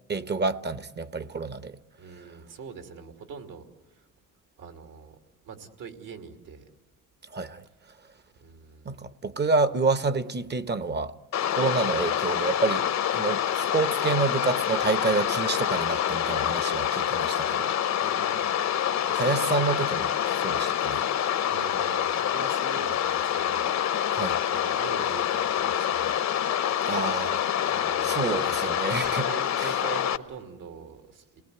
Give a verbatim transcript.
影響があったんですね、やっぱりコロナで。うん、そうですね。もうほとんどあの、まあ、ずっと家にいて、はいはい。なんか僕が噂で聞いていたのは、コロナの影響でやっぱりあのスポーツ系の部活の大会が禁止とかになってみたいな話は聞いてましたけど、林さんの時もそうでしたかね。僕はそういうのだったんですけど、はい。あの夜でよくやってたんですけど、ああ、あそうですよのね。大会大会はほとんど